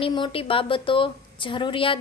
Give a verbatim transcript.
મોટી બાબતો જરૂરિયાત